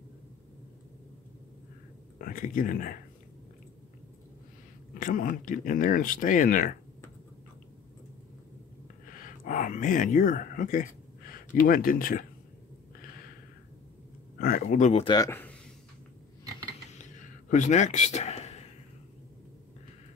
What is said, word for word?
Okay, get in there. Come on, get in there and stay in there. Oh man, you're okay. You went, didn't you? All right, we'll live with that. Who's next?